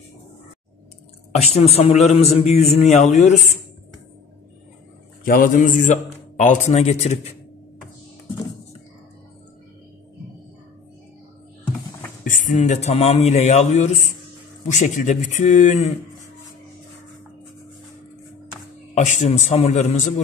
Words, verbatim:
Açtığımız hamurlarımızın bir yüzünü yağlıyoruz. Yağladığımız yüzü altına getirip üstünü de tamamıyla yağlıyoruz. Bu şekilde bütün açtığımız hamurlarımızı